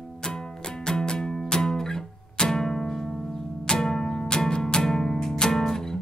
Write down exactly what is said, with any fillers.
(no speech)